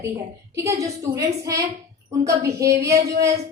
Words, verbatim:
है। ठीक है, जो स्टूडेंट्स हैं उनका बिहेवियर जो है